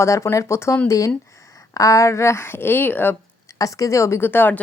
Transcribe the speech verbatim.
পদার্পণের প্রথম দিন। আর এই আজকে যে অভিজ্ঞতা অর্জন